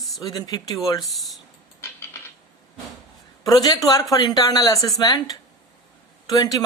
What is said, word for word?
within fifty words. Project work for internal assessment, twenty